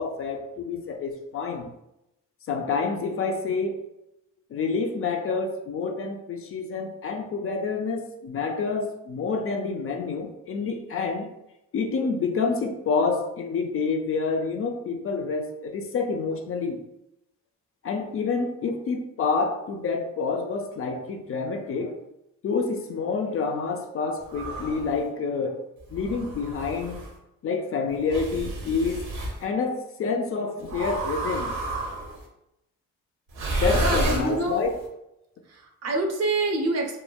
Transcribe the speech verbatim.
perfect to be satisfying. Sometimes, if I say relief matters more than precision and togetherness matters more than the menu, in the end, eating becomes a pause in the day where you know people rest, reset emotionally. And even if the path to that pause was slightly dramatic, those small dramas pass quickly, like uh, leaving behind like familiarity, ease, and a sense of shared rhythm. That's what Yeah, you my know, point. I would say you